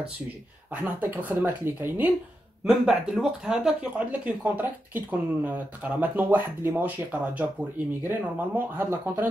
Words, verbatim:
السوجي. راح نعطيك الخدمات اللي كاينين، من بعد الوقت هذاك يقعد لك اون كونتراكت كي تكون تقرا. مثلا واحد اللي ماهوش يقرا جا بور ايميغري نورمالمون هاد لا كونتراكت